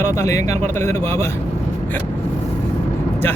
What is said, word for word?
తర్వాత అసలు ఏం కనపడతలేదండి బాబా.